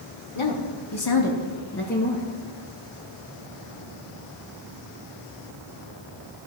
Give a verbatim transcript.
No, you sounded. Nothing more.